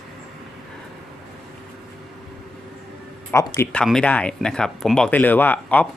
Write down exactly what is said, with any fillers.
ออฟกิดทำไม่ได้นะครับผมบอกได้เลยว่าออฟ